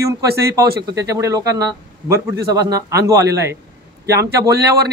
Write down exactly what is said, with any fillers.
येऊन कसंही पाहू शकतो. त्याच्यामुळे लोकांना भरपूर दिवसापासून अनुभव आलेला आहे की आमच्या बोलण्यावर